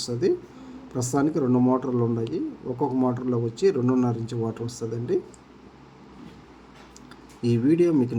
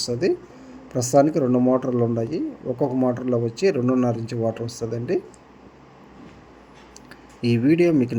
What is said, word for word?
వస్తుంది. ప్రస్తుతానికి రెండు మోటార్లు ఉన్నాయి. ఒక్కొక్క మోటార్లో వచ్చి రెండున్నర ఇంచు వాటర్ వస్తుందండి. ఈ వీడియో మీకు